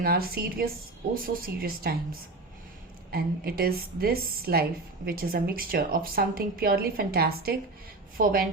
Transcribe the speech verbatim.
in our serious, oh so serious times. And it is this life which is a mixture of something purely fantastic for when